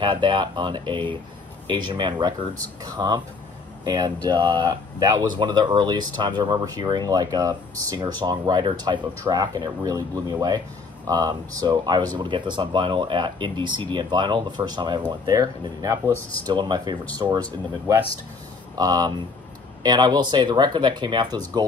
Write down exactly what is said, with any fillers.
had that on a Asian Man Records comp, and uh, that was one of the earliest times I remember hearing like a singer-songwriter type of track, and it really blew me away. Um, so I was able to get this on vinyl at Indie C D and Vinyl the first time I ever went there in Indianapolis. It's still one of my favorite stores in the Midwest. Um, and I will say the record that came after this, Gold